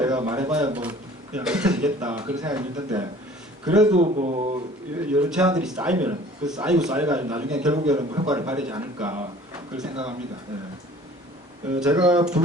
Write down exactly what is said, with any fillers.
내가 말해봐야 뭐 그냥 흩어지겠다 그런 생각이 있는데 그래도 뭐 여러 제안들이 쌓이면 그 쌓이고 쌓여가지고 나중에 결국에는 뭐 효과를 발휘하지 않을까 그걸 생각합니다. 예. 어, 제가